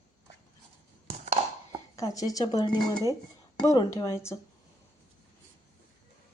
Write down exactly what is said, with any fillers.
काचेच्या बरणीमध्ये भरून ठेवायचं.